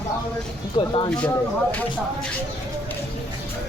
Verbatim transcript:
이거 다른 jelly.